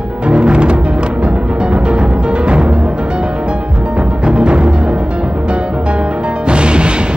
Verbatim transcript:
(no speech)